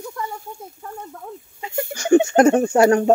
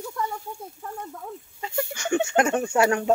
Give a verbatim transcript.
Sanang putik, sanang baon. Sanang, sanang baon.